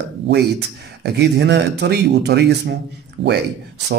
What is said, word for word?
weight. أكيد هنا الطريق والطريق اسمه way. So